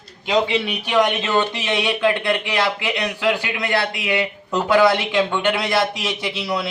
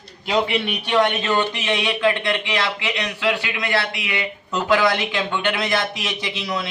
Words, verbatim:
क्योंकि नीचे वाली जो होती है ये कट करके आपके आंसर शीट में जाती है, ऊपर वाली कंप्यूटर में जाती है चेकिंग होने।